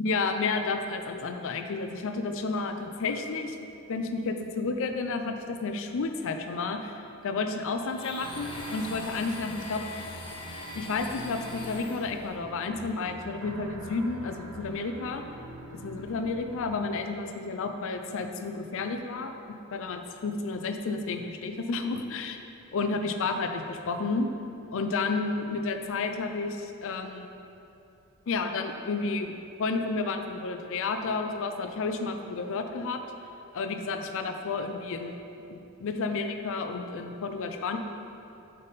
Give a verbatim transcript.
Ja, mehr das als alles andere eigentlich. Also, ich hatte das schon mal tatsächlich, wenn ich mich jetzt so zurückerinnere, hatte ich das in der Schulzeit schon mal. Da wollte ich 'n Auslandsjahr machen und ich wollte eigentlich nach ich glaube ich weiß nicht, ich glaube, es Costa Rica oder Ecuador war, eins von beiden. Ich wollte auf jeden Fall in den Süden, also Südamerika, beziehungsweise Mittelamerika, aber meine Eltern haben es nicht erlaubt, weil es halt zu gefährlich war. Ich war damals fünfzehn oder sechzehn, deswegen verstehe ich das auch und habe die Sprache halt nicht gesprochen. Und dann mit der Zeit habe ich, ähm ja, dann irgendwie Freunde von mir waren vom Volontariat da und so was, dadurch habe ich schon mal von gehört gehabt. Aber wie gesagt, ich war davor irgendwie in Mittelamerika und in Portugal, Spanien